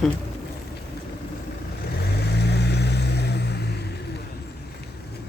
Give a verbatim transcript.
Hmm.